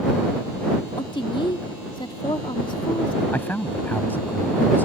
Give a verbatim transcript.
Obtenir cette forme en espèces. I found the powers of